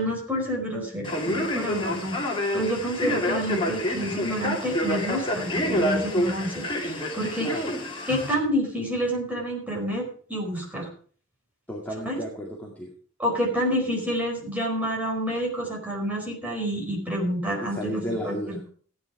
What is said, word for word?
No es por ser grosero. Yo considero que la porque qué tan difícil es entrar a internet y buscar, Totalmente de ¿sabes? acuerdo contigo. O qué tan difícil es llamar a un médico, sacar una cita y, y preguntar Y antes de salir de hacer la duda. cualquier